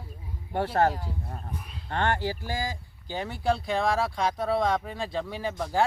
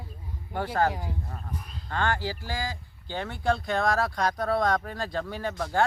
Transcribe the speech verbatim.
બહુ સારું છે. હા હા એટલે કેમિકલ ખેવાળા ખાતરો વાપરીને જમીનને બગાડ